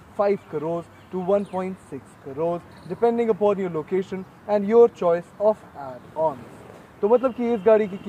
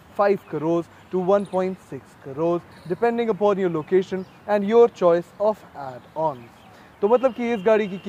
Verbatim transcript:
five crores to one point six crores depending upon your location and your choice of add-ons. तो मतलब कि इस गाड़ी की